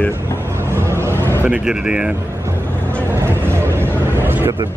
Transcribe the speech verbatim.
Finna get it in. Got the